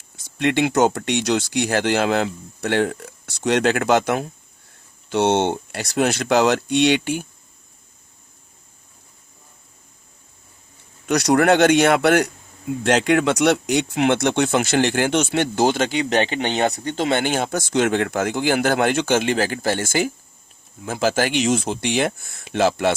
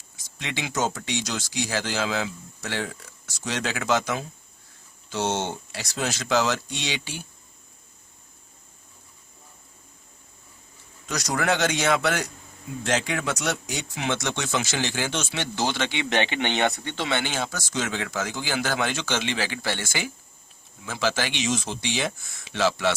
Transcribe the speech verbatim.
Splitting property जो इसकी है, तो यहाँ मैं पहले स्क्वायर ब्रैकेट पाता हूँ, तो exponential power E A T. तो स्टूडेंट अगर यहाँ पर ब्रैकेट मतलब एक मतलब कोई फंक्शन लिख रहे हैं तो उसमें दो तरह की ब्रैकेट नहीं आ सकती, तो मैंने यहाँ पर स्क्वायर ब्रैकेट पा दी, क्योंकि अंदर हमारी जो कर्ली ब्रैकेट पहले से हमें पता है कि यूज़ होती है लाप्लास